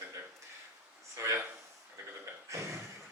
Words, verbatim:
So yeah, have a good event.